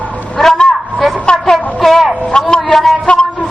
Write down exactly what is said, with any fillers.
그러나 제십 팔 회 국회 정무위원회 청원